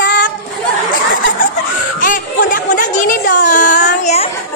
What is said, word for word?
Eh, pundak-pundak gini dong ya.